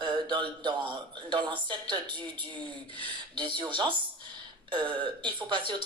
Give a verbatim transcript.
euh, dans, dans, dans l'enceinte du, du, des urgences, euh, il faut passer au